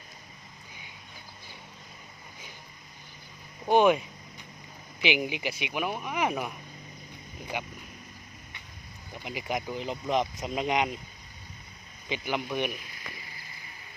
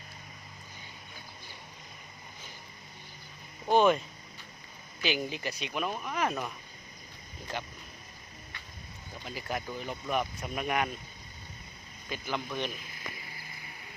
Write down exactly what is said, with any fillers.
โอ้ยเพลงลิขสิทธิ์มันเนาะเนาะครับกับบรรยากาศโดยรอบๆสำนักงานเป็ดลำเพลิน